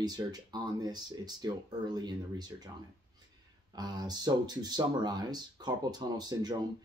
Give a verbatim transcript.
research on this. It's still early in the research on it. Uh, so to summarize, carpal tunnel syndrome